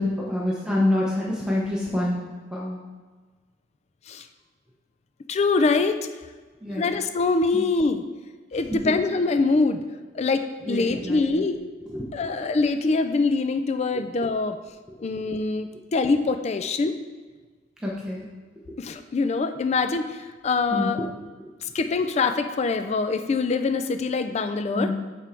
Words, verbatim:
I was I'm not satisfied to respond. Wow. True, right? Yeah. That is so me. It depends on my mood. Like Yes, exactly. lately, uh, lately I've been leaning toward uh, mm, teleportation. Okay. You know, imagine uh, skipping traffic forever if you live in a city like Bangalore.